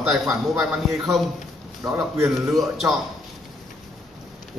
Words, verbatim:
tài khoản mobile money hay không, đó là quyền lựa chọn